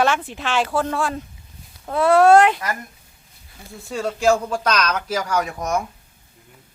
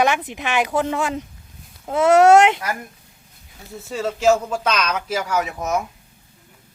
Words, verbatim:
กำลังสีทายคนนอนโอ้ยอันอันซื้อรถเกี่ยวคุบตามาเกี่ยวเข่าเจ้าของ